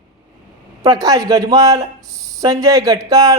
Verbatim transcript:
Prakash गजमाल, Sanjay गटकाळ,